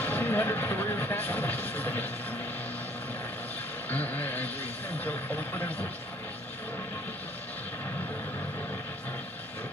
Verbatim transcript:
two hundred career tackles. I, I agree. So open and